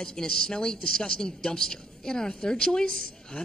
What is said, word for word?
in a smelly, disgusting dumpster. And our third choice?